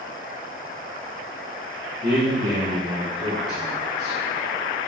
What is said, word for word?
Even gaming on good times.